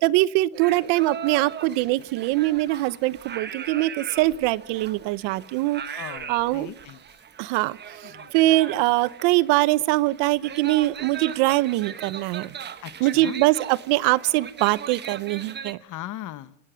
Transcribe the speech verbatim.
तभी फिर थोड़ा टाइम अपने आप को देने के लिए मैं मेरे हस्बैंड को बोलती हूँ कि मैं सेल्फ ड्राइव के लिए निकल जाती हूँ। अ, ओके। हाँ, फिर अ, कई बार ऐसा होता है कि कि नहीं मुझे ड्राइव नहीं करना है, मुझे अच्छा। बस अपने आप से बातें करनी है। हाँ।